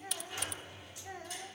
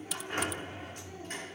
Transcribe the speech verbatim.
(no speech)